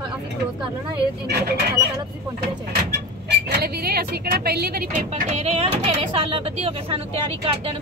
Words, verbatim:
ਅਸੀਂ ਗਰੋਥ ਕਰ ਲੈਣਾ ਇਹ ਇੰਨੇ ਪਹਿਲਾਂ ਪਹਿਲਾਂ ਤੁਸੀਂ ਪਹੁੰਚਣੇ ਚਾਹੀਦੇ ਨਾਲੇ ਵੀਰੇ ਅਸੀਂ ਕਿਹੜਾ ਪਹਿਲੀ ਵਾਰੀ ਪੇਪਰ ਦੇ ਰਹੇ ਆ ਬਥੇਰੇ ਸਾਲਾਂ ਬੱਧੀ ਹੋ ਗਏ ਸਾਨੂੰ ਤਿਆਰੀ ਕਰਦਿਆਂ